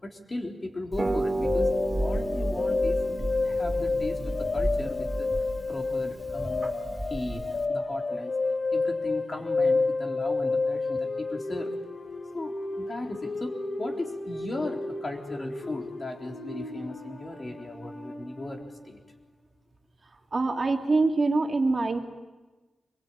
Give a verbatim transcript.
But still people go for it because all they want is to have the taste of the culture with the proper uh, heat, the hotness, everything combined with the love and the passion that people serve. So that is it. So what is your cultural food that is very famous in your area or in your state? Uh, I think, you know, in my